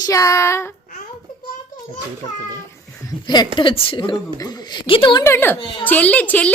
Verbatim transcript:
పెట్టొచ్చు గీత ఉండు చెల్లి చెల్లి